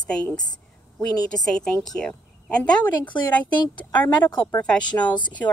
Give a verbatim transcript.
things, we need to say thank you. And that would include, I think, our medical professionals who are